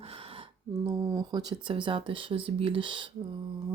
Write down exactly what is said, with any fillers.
Ну, хочеться взяти щось більш